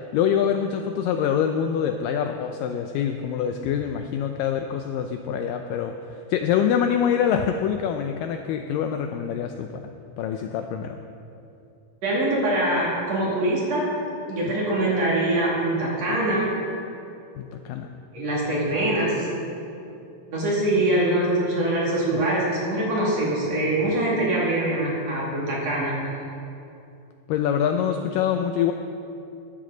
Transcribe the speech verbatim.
Luego llego a ver muchas fotos alrededor del mundo de playas rosas y así, como lo describes, me imagino que ha de haber cosas así por allá, pero si, si algún día me animo a ir a la República Dominicana, ¿qué, qué lugar me recomendarías tú para, para visitar primero? Realmente para, como turista, yo te recomendaría Punta Cana, Punta Cana. Las Termenas. No sé si alguna vez has escuchado hablar de esos lugares que son muy reconocidos. Eh, mucha gente ya viene a, a Punta Cana. Pues la verdad no he escuchado mucho igual.